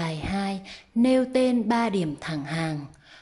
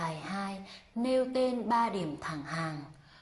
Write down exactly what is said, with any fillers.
Bài hai. Nêu tên ba điểm thẳng hàng.